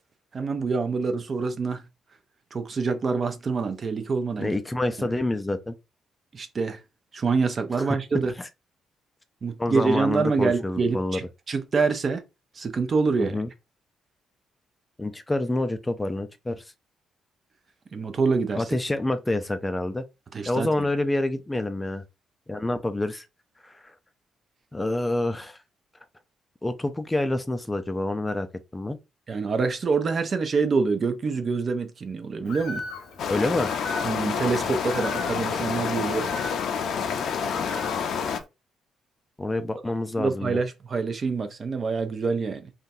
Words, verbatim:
Hemen bu yağmurların sonrasında çok sıcaklar bastırmadan, tehlike olmadan E, iki gitmek Mayıs'ta değil lazım. miyiz zaten? İşte şu an yasaklar başladı. Son Mut- Gece zamanında jandarma gel konuşuyoruz bu gelip konuları. çık çık derse sıkıntı olur Hı yani. hı. E, çıkarız, ne olacak, toparlanır çıkarız. E, motorla gidersin. Ateş yakmak da yasak herhalde. Ateş E o zaman zaten. öyle bir yere gitmeyelim ya. Yani ne yapabiliriz? Ee, o topuk yaylası nasıl acaba? Onu merak ettim ben. Yani araştır, orada her sene şey de oluyor. Gökyüzü gözlem etkinliği oluyor, biliyor musun? Öyle mi? Hmm, teleskopla falan akademisyenler geliyor. Oraya bakmamız Bunu lazım ya. paylaş, paylaşayım bak, sen de bayağı güzel yani.